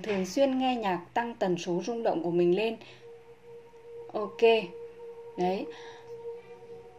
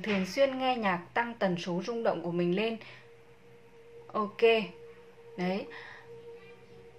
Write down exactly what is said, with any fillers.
Thường xuyên nghe nhạc tăng tần số rung động của mình lên. Ok. Đấy.